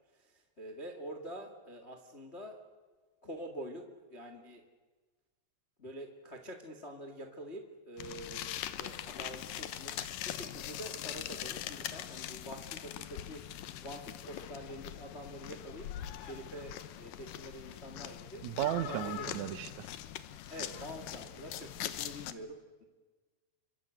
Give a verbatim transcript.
E, ve orada e, aslında kovboyluk, yani bir böyle kaçak insanları yakalayıp e, bu şekilde de para kazanıp insan, yani bu Vahşi Batı'daki vampir posterlerindeki adamları yakalayıp şerife geçileri insanlar gibi. Bounty hunter'lar işte. Evet, bounty hunter'lar. Çok bilmiyorum.